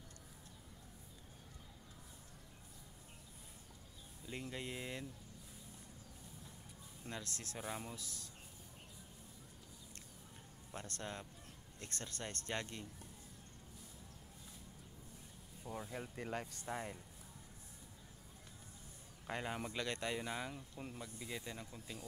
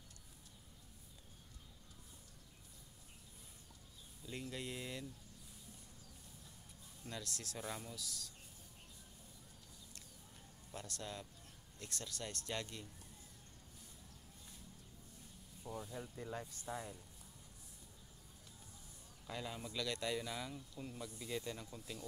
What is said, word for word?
Lingayen, Narciso Ramos para sa exercise jogging for healthy lifestyle. Kailangan maglagay tayo ng, kung magbigay tayo ng kunting